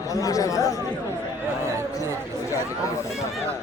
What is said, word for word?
পঞ্চাশ হাজার